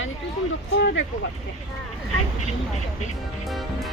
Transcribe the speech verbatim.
아니 조금 더 커야 될 것 같아.